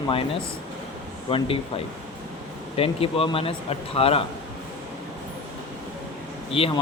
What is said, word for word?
minus twenty five, ten की power minus अट्ठारह, ये हमारा